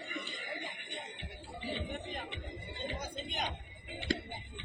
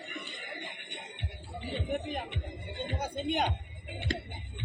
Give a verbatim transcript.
Semia.